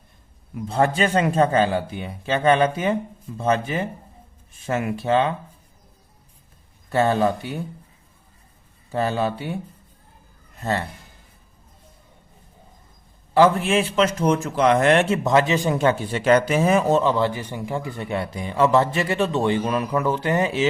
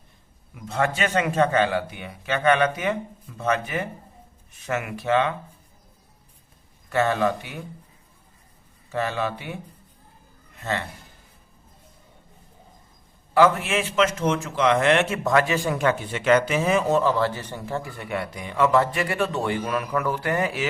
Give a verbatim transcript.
भाज्य संख्या कहलाती है। क्या कहलाती है? भाज्य संख्या कहलाती कहलाती है। अब ये स्पष्ट हो चुका है कि भाज्य संख्या किसे कहते हैं और अभाज्य संख्या किसे कहते हैं। अभाज्य के तो दो ही गुणनखंड होते हैं, एक